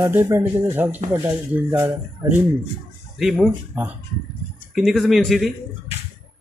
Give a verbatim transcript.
ਸਾਡੇ ਪਿੰਡ ਦੇ ਸਭ ਤੋਂ ਵੱਡਾ ਜ਼ਿਮੀਂਦਾਰ ਰੀਮੂ ਰੀਮੂ ਹਾਂ ਕਿੰਨੀ ਕੁ ਜ਼ਮੀਨ ਸੀ ਦੀ